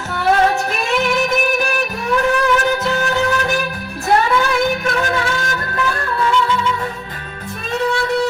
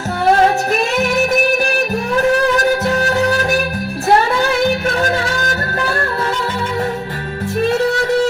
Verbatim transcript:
চিরদিন